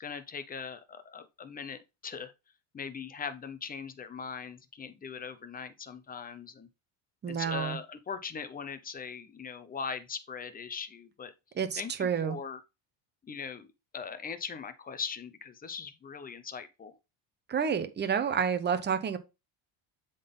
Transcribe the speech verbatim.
gonna take a, a, a minute to maybe have them change their minds. You can't do it overnight sometimes, and it's No, uh, unfortunate when it's a you know widespread issue. But it's thank you true. for you know uh, answering my question because this was really insightful. Great. You know, I love talking